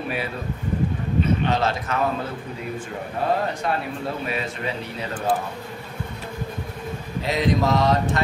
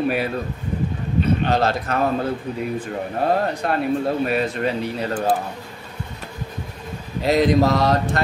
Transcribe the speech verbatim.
Melo, a lot of common Maluku the user, no, Sunny Malo Mares or any Nello. Edima.